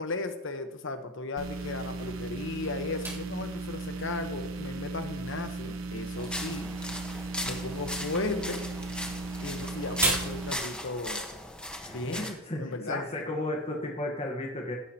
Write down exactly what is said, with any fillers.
moleste, tú sabes, para tú ir a la peluquería y eso, yo no voy a hacer ese cargo, me meto al gimnasio, eso sí, me pongo fuerte y ya pues soy un calvito bien, ¿verdad? Sé como estos tipos de calvitos que